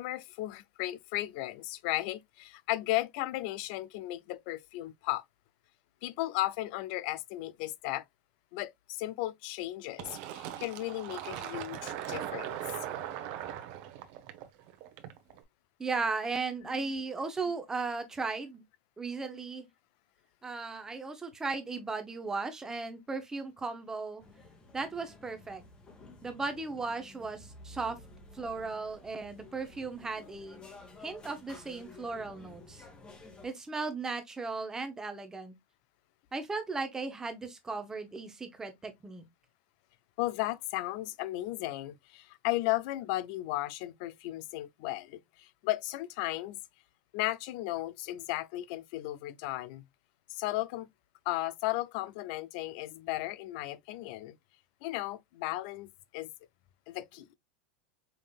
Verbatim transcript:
for fra- fragrance, right? A good combination can make the perfume pop. People often underestimate this step, but simple changes can really make a huge difference. Yeah, and I also uh tried recently. Uh, I also tried a body wash and perfume combo that was perfect. The body wash was soft floral, and the perfume had a hint of the same floral notes. It smelled natural and elegant. I felt like I had discovered a secret technique. Well, that sounds amazing. I love when body wash and perfume sync well, but sometimes matching notes exactly can feel overdone. Subtle, com- uh, subtle complementing is better, in my opinion. You know, balance is the key.